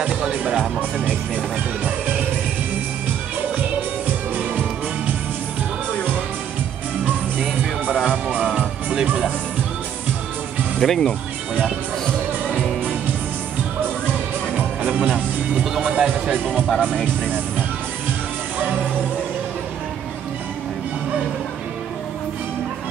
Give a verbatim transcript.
Natin ko ulit barahan mo kasi na-extend na ito. Tingin ko yung barahan mo uh, kulay-pula. Galing no? Wala. Hmm. Ano, alam mo na. Tutulungan tayo sa cellphone mo para ma-extend natin na.